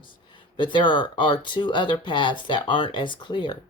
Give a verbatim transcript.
But there are, are two other paths that aren't as clear.